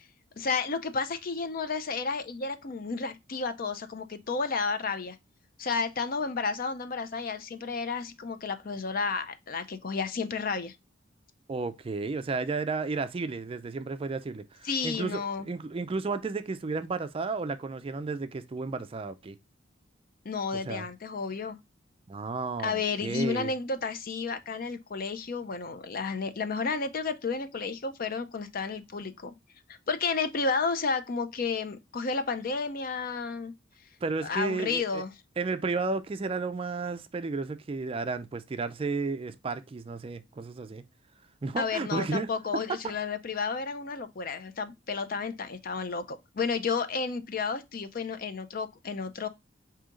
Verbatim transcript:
O sea, lo que pasa es que ella no era, era, ella era como muy reactiva a todo, o sea, como que todo le daba rabia. O sea, estando embarazada o no embarazada, ella siempre era así como que la profesora la que cogía siempre rabia. Ok, o sea, ella era irascible, desde siempre fue irascible. Sí, Incluso, no, inclu- incluso antes de que estuviera embarazada o la conocieron desde que estuvo embarazada, ok. no, O desde sea, antes, obvio. ah, A ver, y una ok. anécdota así acá en el colegio, bueno, la, ane- la mejor anécdota que tuve en el colegio fueron cuando estaba en el público. Porque en el privado, o sea, como que cogió la pandemia, Pero es que aburrido. eh, en el privado, ¿qué será lo más peligroso que harán? Pues tirarse Sparkies, no sé, cosas así. A ¿No? ver, no, Porque tampoco. Oye, si los de privado eran una locura. Esta pelota venta estaban locos. Bueno, yo en privado estudié fue en, en otro, en otro